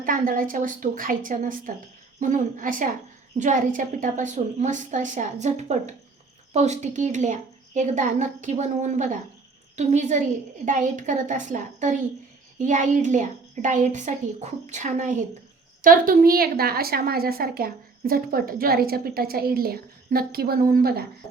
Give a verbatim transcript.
तांदळाच्या वस्तू खायच्या नसतात. म्हणून अशा ज्वारीच्या पिठापासून मस्त अशा झटपट पौष्टिक इडल्या एकदा नक्की बनवून बघा. तुम्ही जरी डाएट करत असला तरी या इडल्या डाएटसाठी खूप छान आहेत. तर तुम्ही एकदा अशा माझ्यासारख्या झटपट ज्वारीच्या पिठाच्या इडल्या नक्की बनवून बघा.